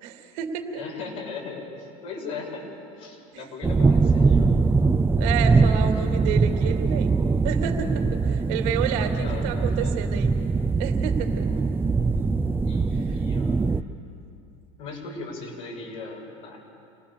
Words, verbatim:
Pois é. Daqui a pouco ele aparece aí, ó. É, falar o nome dele aqui, ele vem. Ele vem olhar o que que tá Então, acontecendo aí. e mas por que você escolheria Itália?